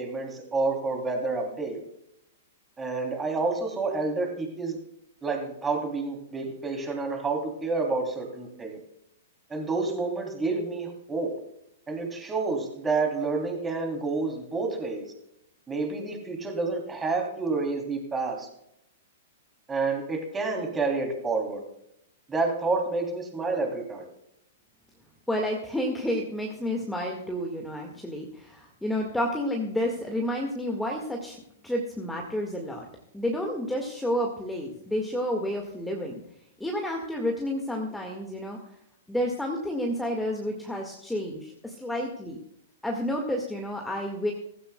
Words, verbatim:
payments or for weather update. And I also saw elder teaches like how to be being patient and how to care about certain things. And those moments gave me hope. And it shows that learning can goes both ways. Maybe the future doesn't have to erase the past, and it can carry it forward. That thought makes me smile every time. Well, I think it makes me smile too, you know, actually. You know, talking like this reminds me why such trips matters a lot. They don't just show a place, they show a way of living. Even after returning sometimes, you know, there's something inside us which has changed slightly. I've noticed, you know, I wake